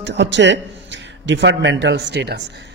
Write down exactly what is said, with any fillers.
হচ্ছে deferred mental status.